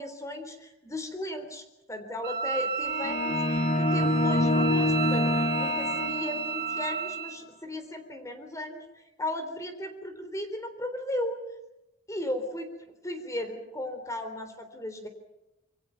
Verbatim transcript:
avaliações de excelentes. Portanto, ela até teve anos que teve dois valores. Portanto, nunca seria vinte anos, mas seria sempre em menos anos. Ela deveria ter progredido e não progrediu. E eu fui, fui ver com calma as faturas